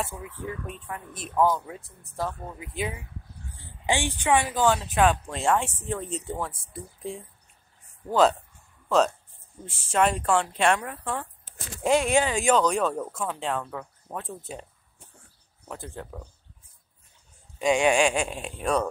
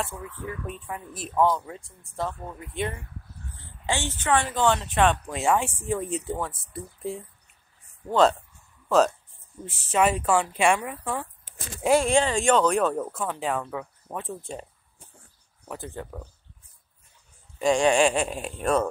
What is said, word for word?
over here, but he's trying to eat all rich and stuff over here. And he's trying to go on the trampoline. I see what you're doing, stupid. What? What? You shy on camera, huh? Hey, yeah, yo, yo, yo, calm down, bro. Watch your jet. Watch your jet, bro. Hey, hey, hey, hey, hey, yo,